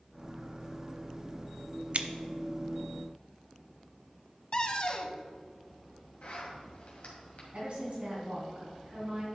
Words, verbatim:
Ever since that walk, Hermione